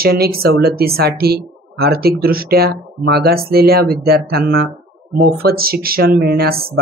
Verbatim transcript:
शैक्षणिक सवलतीसाठी आर्थिकदृष्ट्या मागासलेल्या विद्यार्थ्यांना मोफत शिक्षण मिळण्यास